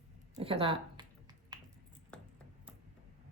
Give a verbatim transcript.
Look at that.